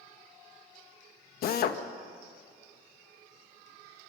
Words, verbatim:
(no speech)